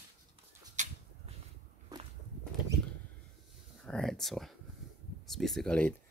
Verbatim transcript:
Alright, so it's basically it.